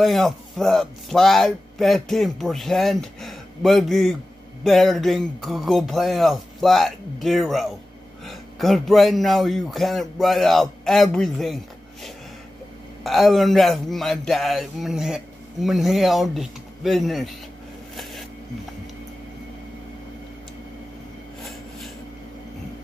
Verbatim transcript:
Flat fifteen percent would be better than Google paying a flat zero. Because right now you can't write off everything. I learned that from my dad when he, when he owned this business.